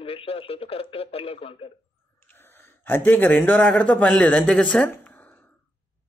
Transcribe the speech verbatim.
విశ్వాసంతో కరెక్ట్ గా పనిలోకి ఉంటారు. అంతే, ఇంకా రెండో రాకడతో పని లేదు, అంతే కదా సార్?